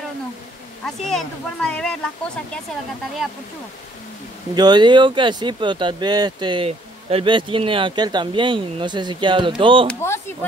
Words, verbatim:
o no. Así es, en tu forma de ver las cosas que hace la Catalina Porchuga. Yo digo que sí, pero tal vez este, tal vez tiene aquel también, no sé si queda los dos.